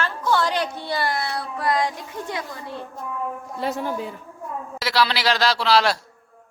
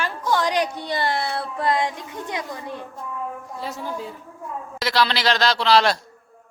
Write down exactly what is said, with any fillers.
ਕੰਮ ਨਹੀਂ ਕਰਦਾ ਕੁਨਾਲ।